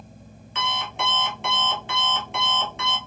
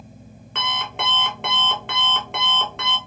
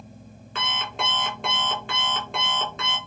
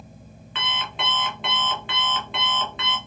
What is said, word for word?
(no speech)